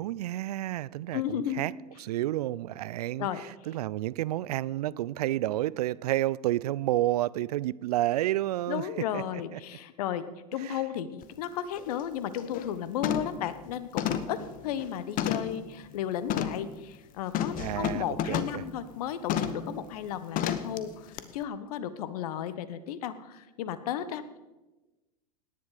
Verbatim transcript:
Ủa nha, tính ra cũng khác một xíu, đúng hông bạn? Rồi. Tức là những cái món ăn nó cũng thay đổi tùy theo tùy theo mùa, tùy theo dịp lễ, đúng hông? Đúng rồi. Rồi Trung thu thì nó có khác nữa, nhưng mà Trung thu thường là mưa lắm bạn, nên cũng ít khi mà đi chơi liều lĩnh vậy. Ờ, có có À, một ô kê, hai ô kê. năm thôi, mới tổ chức được có một hai lần là Trung thu, chứ hổng có được thuận lợi về thời tiết đâu. Nhưng mà Tết á